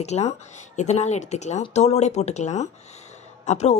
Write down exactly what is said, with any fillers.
எடுத்துக்கலாம், எதனாலும் எடுத்துக்கலாம், தோலோடே போட்டுக்கலாம். அப்புறம்